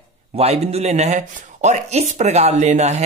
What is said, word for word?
Y बिंदु लेना है और इस प्रकार लेना है